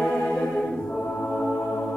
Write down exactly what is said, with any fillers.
(no speech)